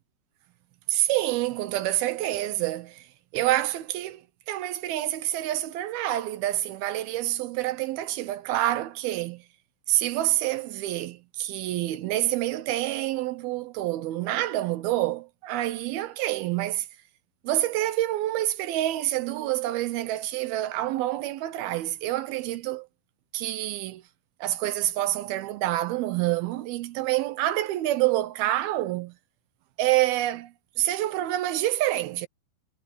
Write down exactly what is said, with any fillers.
Sim, com toda certeza. Eu acho que é uma experiência que seria super válida, assim, valeria super a tentativa. Claro que se você vê que nesse meio tempo todo nada mudou, aí ok, mas você teve uma experiência, duas, talvez negativa, há um bom tempo atrás. Eu acredito que as coisas possam ter mudado no ramo e que também, a depender do local, é, sejam problemas diferentes.